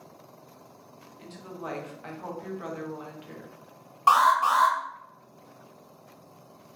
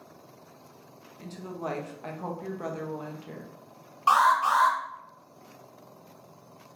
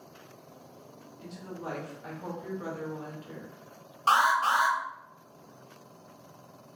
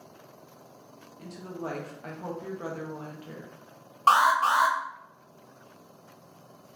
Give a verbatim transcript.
into the life I hope your brother will enter.